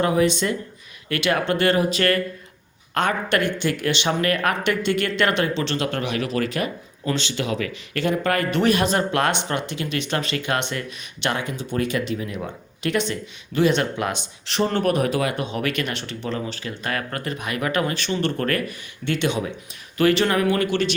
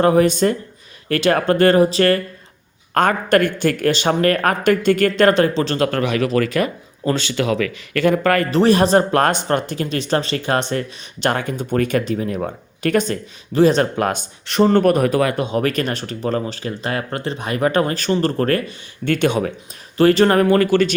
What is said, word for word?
করা হয়েছে। এটা আপনাদের হচ্ছে আট তারিখ থেকে সামনে আট তারিখ থেকে তেরো তারিখ পর্যন্ত আপনার ভাইভা পরীক্ষা অনুষ্ঠিত হবে। এখানে প্রায় দুই হাজার প্লাস প্রার্থী কিন্তু ইসলাম শিক্ষা আছে যারা কিন্তু পরীক্ষা দিবেন এবার, ঠিক আছে, দুই হাজার প্লাস। শূন্যপদ হয়তো বা এত হবে কি না সঠিক বলা মুশকিল, তাই আপনাদের ভাইভাটা অনেক সুন্দর করে দিতে হবে। তো এই জন্য আমি মনে করি যে